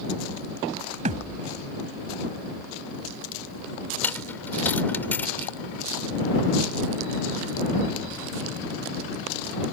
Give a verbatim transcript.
(no speech)